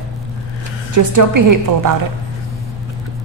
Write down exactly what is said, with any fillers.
Just don't be hateful about it.